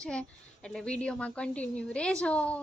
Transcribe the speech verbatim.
છે, એટલે વિડીયોમાં કન્ટિન્યુ રહેજો.